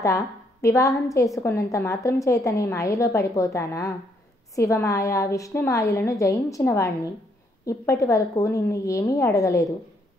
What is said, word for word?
వివాహం చేసుకున్నంత మాత్రం చేతనే మాయలో పడిపోతానా? శివమాయ విష్ణుమాయలను జయించిన వాణ్ణి. ఇప్పటి వరకు నిన్ను ఏమీ అడగలేదు.